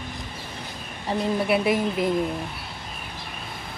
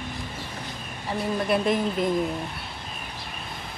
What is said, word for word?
I mean, maganda yung venue.